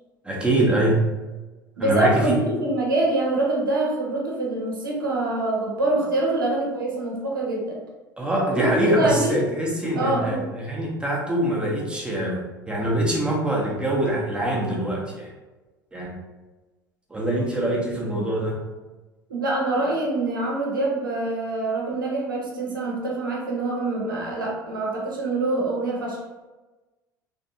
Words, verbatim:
اكيد ايوه. انا بسبب معاكي خبرته فيه. في المجال، يعني الراجل ده خبرته في الموسيقى جبار، واختياراته الأغاني كويسة موفقة جدا. اه دي وغير حقيقة، كده بس ليه. تحسي ان ال- اه. الاغاني بتاعته ما بقتش، يعني ما بقتش مقبل للجو الع- العام دلوقتي يعني. يعني ولا انت رايك ايه في الموضوع ده؟ لا، انا رايي ان عمرو دياب آه، راجل ناجح بقاله ستين سنه، مختلفه معاك في ان هو م- ما لا، ما اعتقدش انه له اغنيه فاشله.